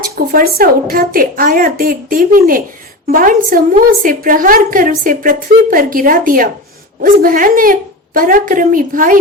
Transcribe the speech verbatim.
को फरसा उठाते आया देख देवी ने बाण समूह से प्रहार कर उसे पृथ्वी पर गिरा दिया। उस भयानक पराक्रमी भाई